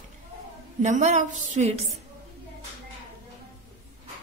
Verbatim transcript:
Number of sweets